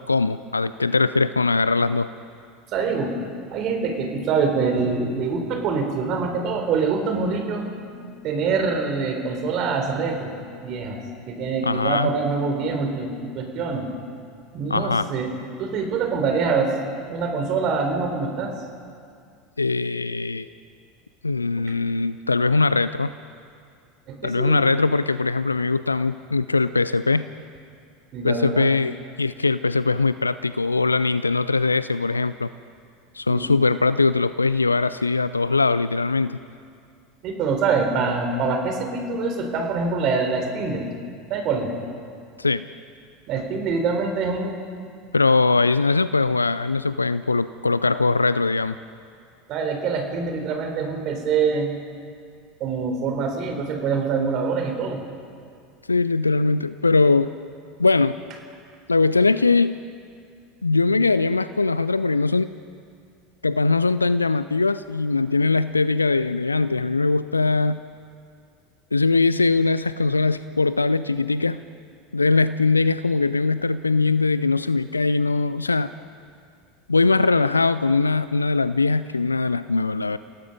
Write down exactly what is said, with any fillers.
¿Cómo? ¿A qué te refieres con agarrar las dos? O sea, digo, hay gente que, tú sabes, le, le gusta coleccionar más que todo, o le gusta, mejor dicho, tener eh, consolas retro, viejas, que, tiene, que puedan correr Ajá, juegos viejos y y cuestiones. No ajá. sé, ¿tú te, tú te comprarías una consola mismo como estás? Eh, mm, tal vez una retro. Es que Tal vez una retro sí, porque, por ejemplo, a mí me gusta mucho el P S P. sí, la verdad. P S P, y es que el P S P es muy práctico. O la Nintendo tres D S, por ejemplo. Son Sí. súper prácticos, te los puedes llevar así a todos lados, literalmente. Sí, pero ¿sabes? Para, para P S P y todo eso están, por ejemplo, la, la Steam Deck. ¿Sabes cuál es? Sí. La Steam Deck literalmente es un. Pero ahí no se pueden jugar, ahí no se pueden colo- colocar juegos retro, digamos. ¿Sabes? Es que la Steam Deck literalmente es un P C como forma así, entonces puedes usar emuladores y todo. Sí, literalmente. Pero bueno, la cuestión es que yo me quedaría más con las otras porque no son, capaz no son tan llamativas y mantienen la estética de, de antes. A mí me gusta, yo siempre quise una de esas consolas así portables chiquiticas. Entonces la Steam Deck es como que tengo que estar pendiente de que no se me caiga, y no, o sea, voy más relajado con una, una de las viejas que una de las nuevas, la verdad.